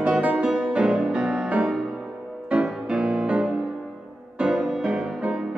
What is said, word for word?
(no speech)